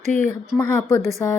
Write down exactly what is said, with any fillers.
ते महापद सा